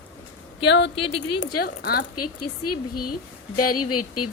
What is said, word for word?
क्या होती है डिग्री? जब आपके किसी भी डेरिवेटिव